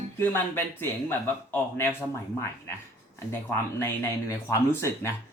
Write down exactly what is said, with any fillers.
คือมันเป็นเสียงแบบว่าออกแนวสมัยใหม่นะในความในในในความรู้สึกนะ